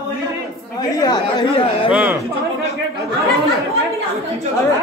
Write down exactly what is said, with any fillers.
हाँ